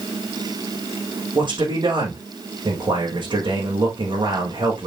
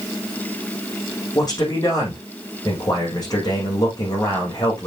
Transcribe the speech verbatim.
"What's to be done?" inquired Mister Damon, looking around helplessly.